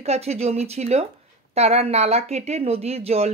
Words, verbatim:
কাছে জমি ছিল, তারা নালা কেটে নদীর জল